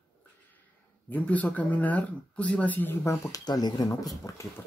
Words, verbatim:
Yo empiezo a caminar, pues iba así, iba un poquito alegre, ¿no? Pues porque, porque